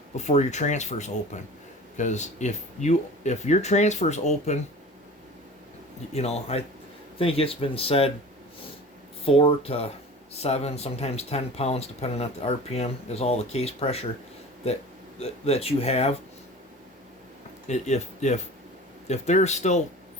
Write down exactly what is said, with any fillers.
before your transfers open. Because if you if your transfers open, you know, I think it's been said four to seven, sometimes ten pounds, depending on the R P M, is all the case pressure that that, that you have. If if if there's still